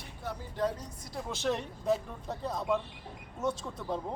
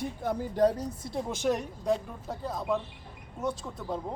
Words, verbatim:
ঠিক আমি ড্রাইভিং সিটে বসেই ব্যাক ডোরটাকে আবার ক্লোজ করতে পারবো।